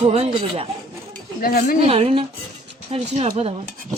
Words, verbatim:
我问个不讲，来他们那里呢？那里去哪不打吧？